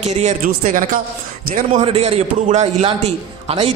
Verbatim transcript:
career చూస్తే కనుక జగన్మోహన్ రెడ్డి గారు ఎప్పుడు కూడా ఇలాంటి అనైతిక